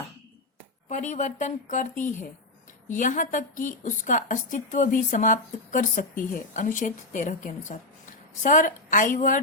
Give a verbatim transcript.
परिवर्तन करती है, यहाँ तक कि उसका अस्तित्व भी समाप्त कर सकती है। अनुच्छेद तेरह के अनुसार। सर आइवर्ड